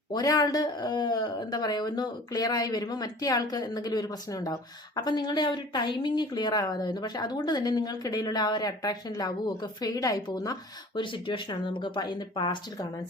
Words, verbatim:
ഒരാളുടെ എന്താ പറയുക ഒന്ന് ക്ലിയർ ആയി വരുമ്പോൾ മറ്റേ ആൾക്ക് എന്തെങ്കിലും ഒരു പ്രശ്നം ഉണ്ടാവും. അപ്പം നിങ്ങളുടെ ആ ഒരു ടൈമിങ് ക്ലിയർ ആവാതെ വരുന്നു. പക്ഷെ അതുകൊണ്ട് തന്നെ നിങ്ങൾക്കിടയിലുള്ള ആ ഒരു അട്രാക്ഷൻ ലവും ഒക്കെ ഫെയ്ഡ് ആയി പോകുന്ന ഒരു സിറ്റുവേഷനാണ് നമുക്ക് ഇന്ന് പാസ്റ്റിൽ കാണാൻ